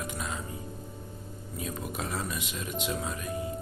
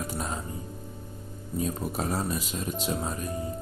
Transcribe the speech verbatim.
nad nami niepokalane serce Maryi,